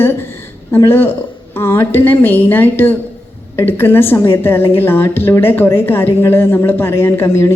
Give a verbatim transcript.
നമ്മൾ ആർട്ടിനെ മെയിനായിട്ട് എടുക്കുന്ന സമയത്ത് അല്ലെങ്കിൽ ആർട്ടിലൂടെ കുറേ കാര്യങ്ങൾ നമ്മൾ പറയാൻ കമ്മ്യൂണിക്കേറ്റ്